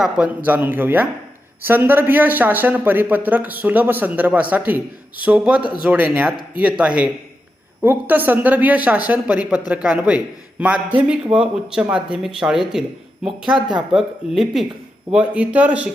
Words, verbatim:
आपण जाणून घेऊया. संदर्भीय शासन परिपत्रक सुलभ संदर्भासाठी सोबत जोडण्यात येत आहे. उक्त संदर्भीय शासन परिपत्रकान्वये माध्यमिक व उच्च माध्यमिक शाळेतील मुख्याध्यापक, लिपिक व इतर शिक्षक